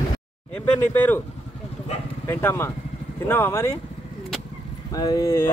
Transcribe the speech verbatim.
ఏం పేరు నీ పేరు? పెంటమ్మ. తిన్నావా మరి? మరి